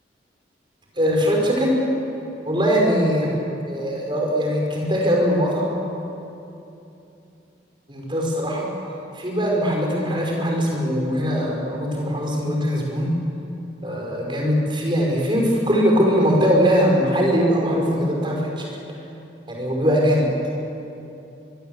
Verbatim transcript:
آه، فرايد تشيكن. والله يعني آه، يعني كنتاكي أول مطعم ممتاز الصراحة. في بقى المحلات المحلية، في محل اسمه هنا موجود في المحافظة اسمه ويلز حسبون. آه، جامد. في يعني في في كل كل منطقة لها محل بيبقى معروف إن ده بتاع فرايد تشيكن، يعني وبيبقى جامد.